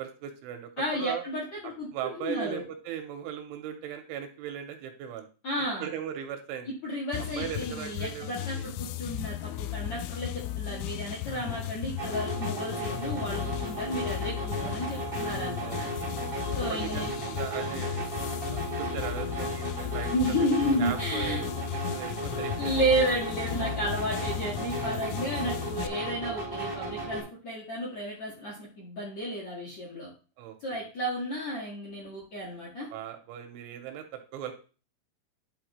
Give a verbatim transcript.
వరుసగా చూడండి. ఆ! ఒకప్పుడు ఎక్కడ పడితే అక్కడ మా అబ్బాయిలు కూర్చుంటున్నారు. లేపోతే మగవాళ్ళు ముందుంటే గనుక వెనక్కి వెళ్ళండి అని చెప్పేవాళ్ళు. ఆ! ఇప్పుడేమో రివర్స్ అయింది. ఇప్పుడు రివర్స్ అమ్మాయిలు వెనక అయిపోయింది. దాకా ఎక్కడ వెళ్ళేవాళ్ళు. పడితే అక్కడ కూర్చుంటున్నారు. పాపం కండక్టర్‌లే చెప్తున్నారు. మీరు వెనక్కి రామాకండి. ఇక్కడ వరకు మగోళ్ళ సీట్లు వాళ్ళు కూర్చుంటారు. మీరు అటువైపు కూర్చోండి అని చెప్తున్నారనమాట. సో, అవును. ఇది నిజంగా అది చూసారా ఆ రోజు జరిగింది ఫ్లైట్‌లో గ్యాప్ వెళ్ళిపోతే అయిపోయేది. లేదండి. లేదు. నాకు అలవాటే జర్నీ పరంగా నాకు ఏదైనా ఓకే. పబ్లిక్ ట్రాన్స్‌పోర్ట్‌లో ఎళ్తాను. ప్రైవేట్ ట్రాన్స్‌పోర్ట్ అసలకి ఇబ్బందే లేదు ఆ విషయంలో. So, okay. ఎట్లా ఉన్నా ఇంక నేను ఓకే అనమాట. బా బా మీరేదైనా తట్టుకోగల